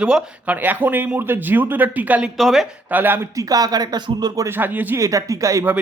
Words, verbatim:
দেবো, কারণ এখন এই মুহূর্তে যেহেতু এটা টিকা লিখতে হবে, তাহলে আমি টিকা আকারে একটা সুন্দর করে সাজিয়েছি, এটা টিকা এইভাবে